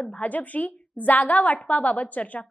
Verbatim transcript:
भाजपशी जागा वाटपाबाबत चर्चा